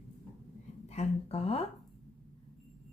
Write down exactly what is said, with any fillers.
Thanh có